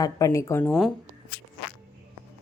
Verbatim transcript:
Start பண்ணிக்கணும்.